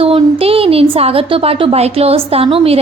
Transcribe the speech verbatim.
ఉంటే నేను సాగర్తో పాటు బైక్లో వస్తాను, మీరు